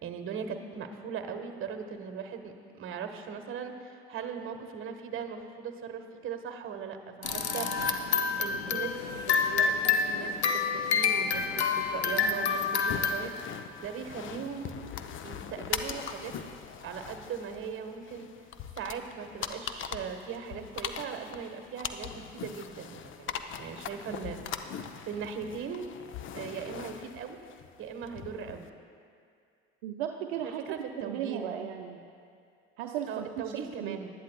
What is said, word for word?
يعني الدنيا كانت مقفولة أوي لدرجة إن الواحد ما يعرفش مثلًا هل الموقف اللي أنا فيه ده المفروض أتصرّف فيه كده صح والّا لأ، فحتى ال في ناس دلوقتي في ناس بتستشير وناس بتقول رأيها وناس بتقول نصايح، ده بيخلّيهم يستقبلوا حاجات على قد ما هي ممكن ساعات ما تبقاش فيها حاجات كويسة، على قد ما يبقى فيها حاجات مفيدة جدًا. يعني شايفة إن في الناحيتين آآ يا إما هيفيد أوي، يا إما هيضر أوي. بالضبط كده، والفكرة حسب في التوجيه التوجيه. بقى يعني، حسب آه، التوجيه استفادة الشخص كمان. ليه.